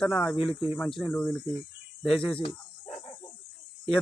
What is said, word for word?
పట్టణ వీళ్ళకి మంచినీళ్ళు వీళ్ళకి దయచేసి